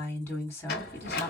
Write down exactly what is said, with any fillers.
in doing so. It is not